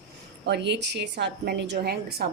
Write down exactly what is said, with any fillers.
और ये छः सात मैंने जो है